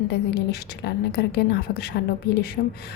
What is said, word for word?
እንደዚህ ሊልሽ ይችላል። ነገር ግን አፈቅርሻለሁ ቢልሽም